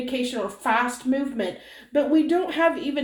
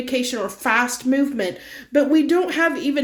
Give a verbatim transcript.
communication or fast movement, but we don't have even